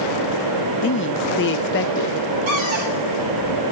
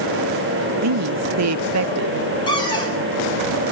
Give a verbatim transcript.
These they expected.